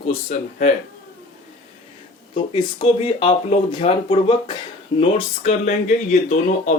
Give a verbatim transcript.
Question है। तो इसको भी आप लोग ध्यान पूर्वक नोट्स कर लेंगे। ये दोनों